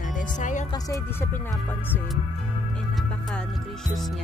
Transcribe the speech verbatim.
Sayang kasi di siya pinapansin. Eh, napaka-nutritious niya.